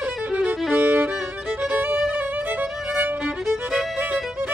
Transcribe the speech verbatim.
(no speech)